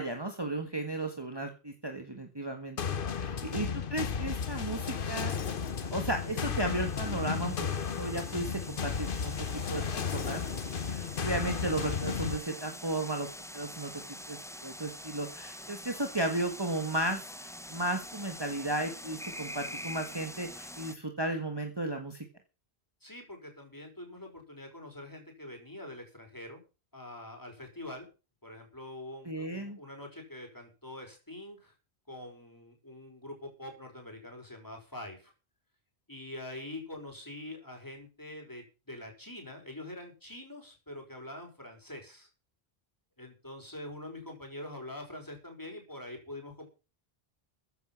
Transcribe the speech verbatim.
ya, ¿no? Sobre un género, sobre un artista, definitivamente. ¿Y y tú crees que esta música, o sea, esto te abrió el panorama un poquito, ya pudiste compartir con otro tipo de personas? Obviamente los raperos son de cierta forma, los raperos son otro tipo de otro estilo. ¿Crees que eso te abrió como más, más tu mentalidad y pudiste compartir con más gente y disfrutar el momento de la música? Sí, porque también tuvimos la oportunidad de conocer gente que venía del extranjero a- al festival. Por ejemplo, hubo un- un- Bien, una noche que cantó Sting con un grupo pop norteamericano que se llamaba Five. Y ahí conocí a gente de, de la China. Ellos eran chinos, pero que hablaban francés. Entonces uno de mis compañeros hablaba francés también y por ahí pudimos